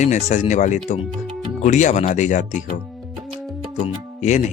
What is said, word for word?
में सजने वाली तुम गुड़िया बना दी जाती हो। तुम ये नहीं